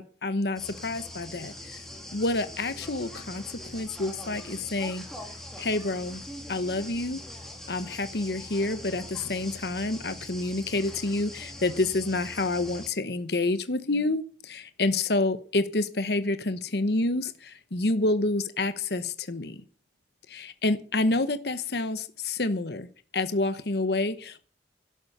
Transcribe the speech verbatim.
I'm not surprised by that. What an actual consequence looks like is saying, hey bro, I love you. I'm happy you're here, but at the same time, I've communicated to you that this is not how I want to engage with you. And so if this behavior continues, you will lose access to me. And I know that that sounds similar as walking away,